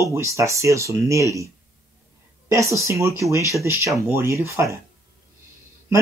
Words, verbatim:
fogo está aceso nele. Peça ao Senhor que o encha deste amor e Ele o fará.